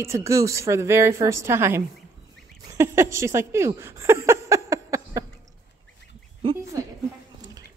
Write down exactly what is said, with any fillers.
It's a goose for the very first time. She's like, ew. He's like,